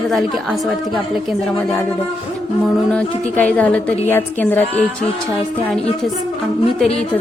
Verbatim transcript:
झालं की असं वाटतं की आपल्या केंद्रामध्ये आलेलो आहे. म्हणून किती काही झालं तरी याच केंद्रात यायची इच्छा असते आणि इथेच मी तरी इथं